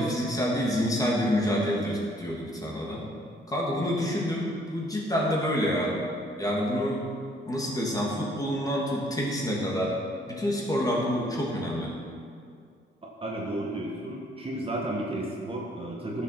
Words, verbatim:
fiziksel değil, zihinsel bir mücadelede diyordu bir tane adam. Kanka bunu düşündüm, bu cidden de böyle ya. Yani bunu nasıl desem, futbolundan tut tenisine kadar bütün sporlarda bu çok önemli. Aga doğru diyorsun. Çünkü zaten bir kere spor takım